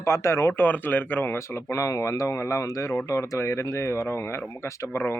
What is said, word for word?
பார்த்தா ரோட்டோரத்தில் இருக்கிறவங்க சொல்லப்போனால் அவங்க வந்தவங்கெல்லாம் வந்து ரோட்டோரத்தில் இருந்து வரவங்க ரொம்ப கஷ்டப்படுறவங்க.